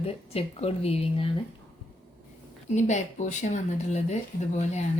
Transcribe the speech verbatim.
ഇത് ചെക്കോഡ് വീവിംഗ് ആണ്. ഇനി ബാക്ക് പോർഷൻ വന്നിട്ടുള്ളത് ഇതുപോലെയാണ്.